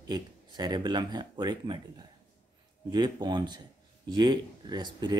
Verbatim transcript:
एक सेरेबेलम है और एक मेडुला है। जो ये पॉन्स है ये रेस्पिरेट